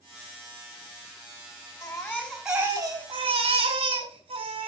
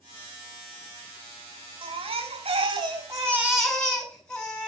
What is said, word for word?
(no speech)